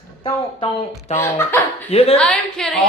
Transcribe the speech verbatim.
Don't, don't, don't. You I'm kidding.